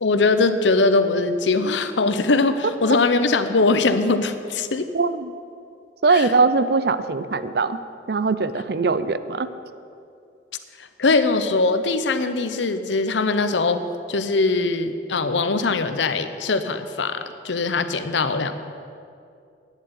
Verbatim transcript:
我觉得这绝对都不是计划，我真的我从来没有想过我养那么多只。所以都是不小心看到，然后觉得很有缘吗？可以这么说，第三跟第四只，他们那时候就是呃，网络上有人在社团发，就是他捡到两